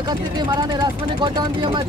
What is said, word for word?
Katiri marane rasmane kotan diya mat.